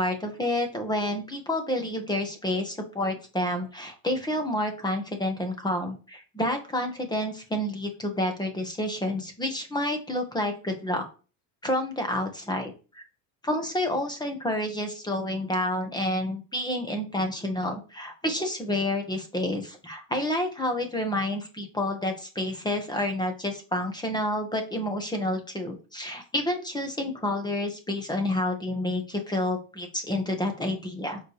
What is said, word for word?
Part of it, when people believe their space supports them, they feel more confident and calm. That confidence can lead to better decisions, which might look like good luck from the outside. Feng Shui also encourages slowing down and being intentional, which is rare these days. I like how it reminds people that spaces are not just functional but emotional too. Even choosing colors based on how they make you feel fits into that idea.